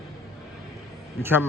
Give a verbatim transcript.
Mükemmel.